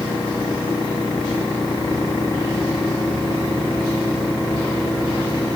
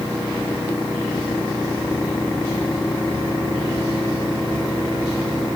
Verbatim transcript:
(no speech)